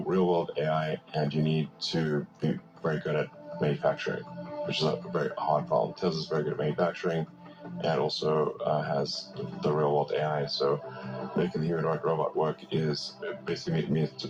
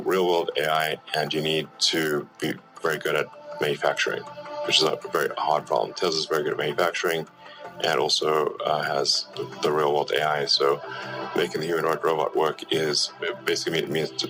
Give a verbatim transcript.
real-world A I, and you need to be very good at manufacturing, which is a very hard problem. Tesla is very good at manufacturing, and also uh, has the, the real-world A I. So making the humanoid robot work is basically means to